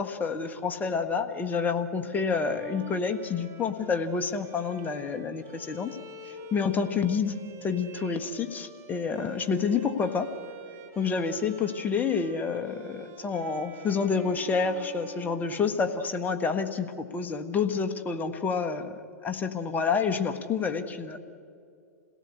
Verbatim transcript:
prof de français là-bas et j'avais rencontré euh, une collègue qui du coup en fait avait bossé en Finlande l'année précédente, mais en tant que guide, sa guide touristique, et euh, je m'étais dit pourquoi pas. Donc j'avais essayé de postuler et euh, en faisant des recherches, ce genre de choses, tu as forcément Internet qui me propose d'autres offres d'emploi euh, à cet endroit-là et je me retrouve avec une